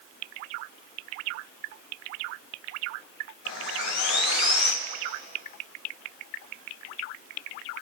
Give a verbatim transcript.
(no speech)